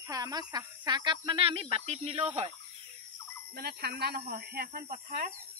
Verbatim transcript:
আমাৰ চাহকাপ মানে আমি বাতিত নিলেও হয়, মানে ঠাণ্ডা নহয়। এখন পথাৰ